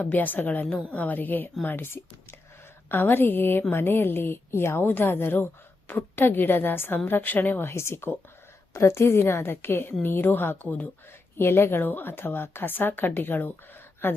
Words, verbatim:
ಅಭ್ಯಾಸಗಳನ್ನು ಅವರಿಗೆ ಮಾಡಿಸಿ. ಅವರಿಗೆ ಮನೆಯಲ್ಲಿ ಯಾವುದಾದರೂ ಪುಟ್ಟ ಗಿಡದ ಸಂರಕ್ಷಣೆ ವಹಿಸಿಕೊ. ಪ್ರತಿದಿನ ಅದಕ್ಕೆ ನೀರು ಹಾಕುವುದು, ಎಲೆಗಳು ಅಥವಾ ಕಸ ಕಡ್ಡಿಗಳು